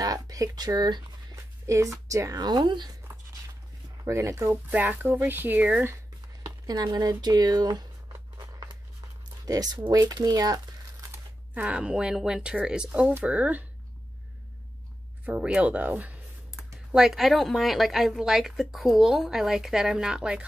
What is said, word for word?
that picture is down, we're gonna go back over here and I'm gonna do this Wake Me Up um, When Winter Is Over. For real though. Like, I don't mind, like, I like the cool. I like that I'm not like